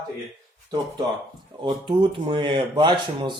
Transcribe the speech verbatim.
Тобто, отут ми бачимо